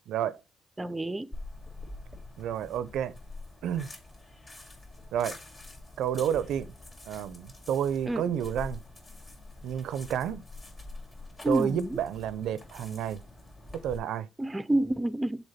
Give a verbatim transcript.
Rồi. Đồng ý. Rồi, ok. Rồi, câu đố đầu tiên. à, Tôi ừ. có nhiều răng nhưng không cắn. Tôi ừ. giúp bạn làm đẹp hàng ngày. Thế tôi là ai?